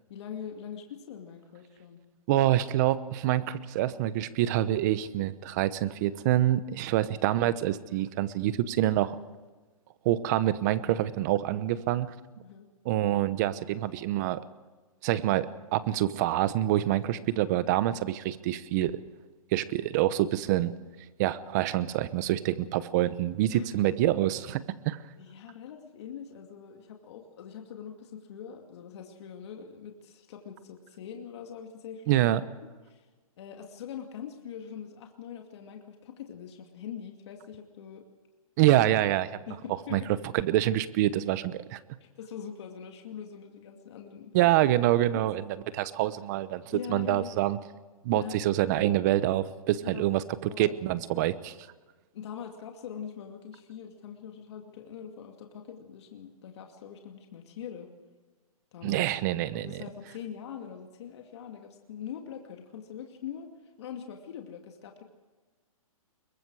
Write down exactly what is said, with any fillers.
Wie lange wie lange spielst du denn Minecraft schon? Boah, ich glaube, Minecraft das erste Mal gespielt habe ich mit dreizehn, vierzehn. Ich weiß nicht, damals, als die ganze YouTube-Szene noch hochkam mit Minecraft, habe ich dann auch angefangen. Mhm. Und ja, seitdem habe ich immer, sag ich mal, ab und zu Phasen, wo ich Minecraft spiele, aber damals habe ich richtig viel gespielt. Auch so ein bisschen, ja, war schon, sag ich mal, süchtig mit ein paar Freunden. Wie sieht's denn bei dir aus? Ja, relativ ähnlich. Also ich habe auch, also ich habe sogar noch ein bisschen früher, also was heißt früher, ne? Mit, ich glaube mit so zehn oder so habe ich tatsächlich schon Ja, angefangen. Äh, also sogar noch ganz früher, schon mit acht, neun auf der Minecraft Pocket Edition auf dem Handy. Ich weiß nicht, ob du. ja, ja, ja. Ich habe noch auch Minecraft Pocket Edition gespielt, das war schon geil. Das war super, so in der Schule, so mit den ganzen anderen Ja, genau, genau. In der Leuten. Mittagspause mal, dann sitzt Ja, man da genau. zusammen, baut sich so seine eigene Welt auf, bis halt Ja, irgendwas kaputt geht und dann ist vorbei. und damals gab es ja noch nicht mal wirklich viel. Ich kann mich noch total gut erinnern, vor allem auf der Pocket Edition, da gab es, glaube ich, noch nicht mal Tiere. Nee, Damals. nee, nee, nee, Das ist ja vor nee. zehn Jahren oder so, zehn, elf Jahren, da gab es nur Blöcke. Du konntest ja wirklich nur, und auch nicht mal viele Blöcke. Es gab